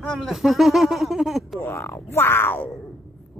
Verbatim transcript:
I'm like, wow, wow.